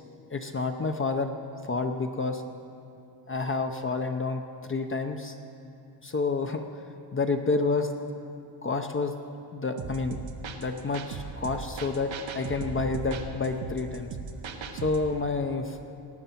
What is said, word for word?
It's not my father fault because I have fallen down three times. So the repair was cost was the I mean that much cost so that I can buy that bike three times. So my